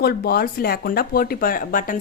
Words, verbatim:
balls లేకుండా పోటీ buttons